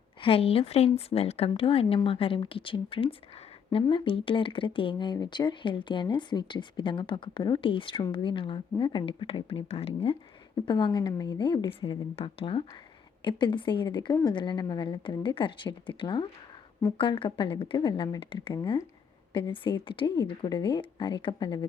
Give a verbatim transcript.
Hello friends, welcome to அன்னம்மாகாரம் kitchen. Friends, நம்ம வீட்டில் இருக்கிற தேங்காயை வச்சு ஒரு ஹெல்த்தியான ஸ்வீட் ரெசிபி தாங்க பார்க்க போகிறோம். டேஸ்ட் ரொம்பவே நல்லாயிருக்குங்க. கண்டிப்பாக ட்ரை பண்ணி பாருங்கள். இப்போ வாங்க நம்ம இதை எப்படி செய்கிறதுன்னு பார்க்கலாம். இப்போ இது செய்கிறதுக்கு முதல்ல நம்ம வெல்லத்தை வந்து கரைச்சி எடுத்துக்கலாம். முக்கால் கப் அளவுக்கு வெல்லம் எடுத்துருக்கேங்க. இப்போ இதை சேர்த்துட்டு இது கூடவே அரை கப் அளவு